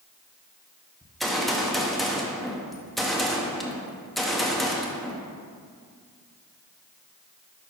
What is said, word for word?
(no speech)